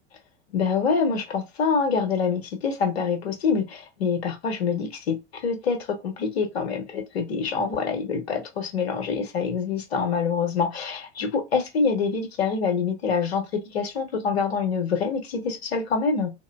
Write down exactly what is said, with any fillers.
Bah ouais, moi je pense ça, hein, garder la mixité, ça me paraît possible, mais parfois je me dis que c'est peut-être compliqué quand même. Peut-être que des gens, voilà, ils veulent pas trop se mélanger, ça existe, hein, malheureusement. Du coup, est-ce qu'il y a des villes qui arrivent à limiter la gentrification tout en gardant une vraie mixité sociale quand même?